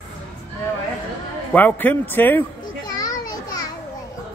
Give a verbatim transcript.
Welcome to